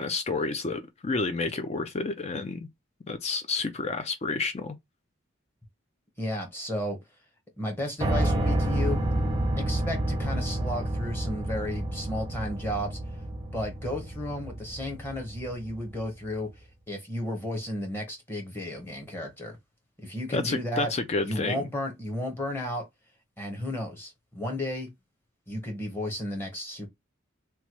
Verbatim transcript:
of stories that really make it worth it, and that's super aspirational. Yeah, so my best advice would be to you, expect to kind of slog through some very small-time jobs, but go through them with the same kind of zeal you would go through if you were voicing the next big video game character. If you can that's do a, that, that's a good you thing. Won't burn, you won't burn out, and who knows, one day you could be voicing the next super